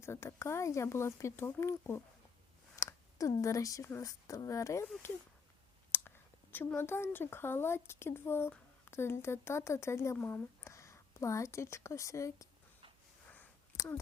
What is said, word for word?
Це така, я була в питомнику. Тут, до речі, в нас тваринки. Чемоданчик, халатики два. Це для тата, це для мами. Платічка всякі.